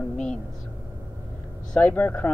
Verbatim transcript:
means. Cybercrime